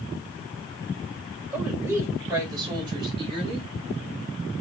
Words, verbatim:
"Oh, indeed!" cried the soldiers eagerly.